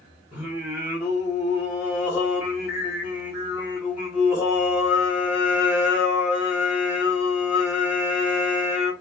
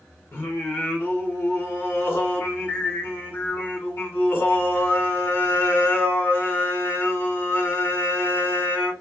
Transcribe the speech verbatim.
(no speech)